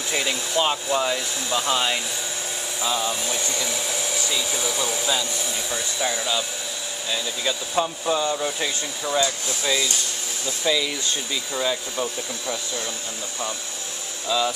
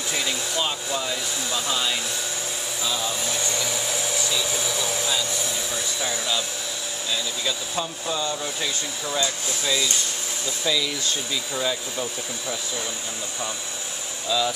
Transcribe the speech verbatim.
rotating clockwise from behind, um, which you can see through the little vents when you first start it up. And if you got the pump uh, rotation correct, the phase the phase should be correct for both the compressor and, and the pump. Uh,